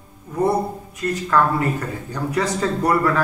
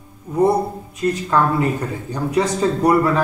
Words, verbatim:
वो चीज काम नहीं करेगी। हम जस्ट एक गोल बना